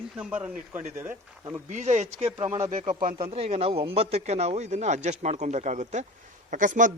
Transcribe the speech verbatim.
ಎಂಟು ನಂಬರ್ ಅನ್ನು ಇಟ್ಕೊಂಡಿದ್ದೇವೆ. ನಮಗೆ ಬೀಜ ಹೆಚ್ಚಿಗೆ ಪ್ರಮಾಣ ಬೇಕಪ್ಪ ಅಂತಂದರೆ ಈಗ ನಾವು ಒಂಬತ್ತಕ್ಕೆ ನಾವು ಇದನ್ನು ಅಡ್ಜಸ್ಟ್ ಮಾಡ್ಕೊಬೇಕಾಗುತ್ತೆ. ಅಕಸ್ಮಾತ್